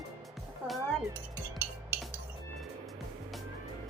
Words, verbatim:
ทุกคน